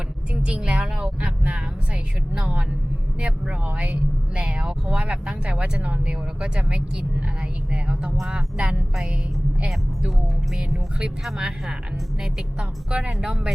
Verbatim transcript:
จริงๆแล้วเราอาบน้ำใส่ชุดนอนเรียบร้อยแล้วเพราะว่าแบบตั้งใจว่าจะนอนเร็วแล้วก็จะไม่กินอะไรอีกแล้วแต่ว่าดันไปแอบดูเมนูคลิปทำอาหารใน ติ๊กต็อก ก็แรนดอมไป